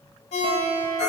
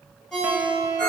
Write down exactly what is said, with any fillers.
(no speech)